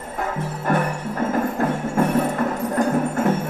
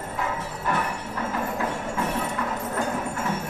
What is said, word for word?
(no speech)